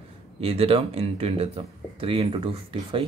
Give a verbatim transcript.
Idhiram into into three into two fifty-five.